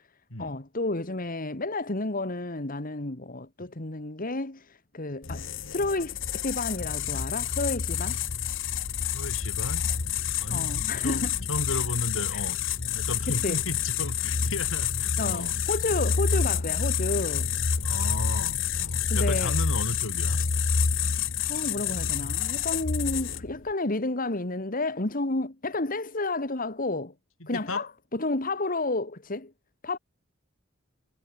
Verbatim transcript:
음. 어, 또 요즘에 맨날 듣는 거는 나는 뭐 또 듣는 게 그, 아, 트로이 시반이라고 알아? 트로이 시반? 트로이 시반? 아니, 어, 처음, 처음 들어보는데, 어, 약간 그치. 분위기 좀 희한한, 어, 어, 호주, 호주 가수야, 호주. 어, 약간 근데, 장르는 어느 쪽이야? 어, 뭐라고 해야 되나? 약간, 그 약간의 리듬감이 있는데 엄청, 약간 댄스하기도 하고, 그냥 시티팝? 팝? 보통은 팝으로, 그치? 팝